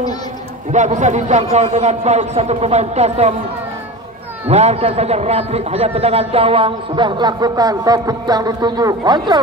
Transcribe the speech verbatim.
Tidak bisa dijangkau dengan baik satu pemain custom. Biarkan saja Ratrik hanya tendangan gawang sudah lakukan topik yang dituju.